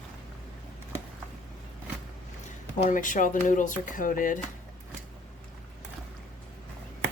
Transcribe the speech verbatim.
I want to make sure all the noodles are coated.